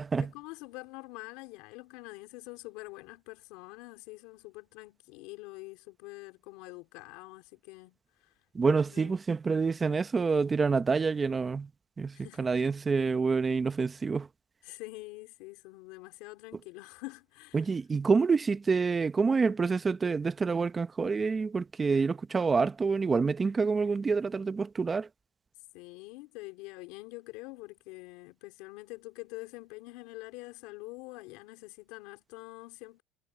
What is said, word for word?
Es como súper normal allá y los canadienses son súper buenas personas, así son súper tranquilos y súper como educados, así que Bueno, sí, pues siempre dicen eso, tiran a talla que no, que si es canadiense, weón, es inofensivo. sí, sí, son demasiado tranquilos. Oye, ¿y cómo lo hiciste? ¿Cómo es el proceso de, de esto de la Work and Holiday? Porque yo lo he escuchado harto, bueno, igual me tinca como algún día tratar de postular. Sí, te iría bien, yo creo, porque especialmente tú que te desempeñas en el área de salud, allá necesitan harto siempre.